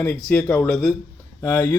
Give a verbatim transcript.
நிச்சயக்கா உள்ளது.